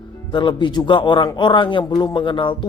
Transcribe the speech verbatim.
Terlebih juga orang-orang yang belum mengenal Tuhan